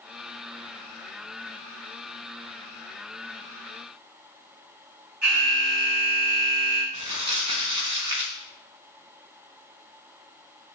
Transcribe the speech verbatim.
(no speech)